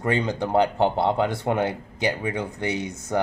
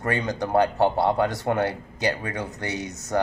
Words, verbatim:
agreement that might pop up. I just want to get rid of these